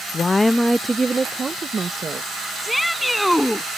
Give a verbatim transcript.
Why am I to give an account of myself? Damn you!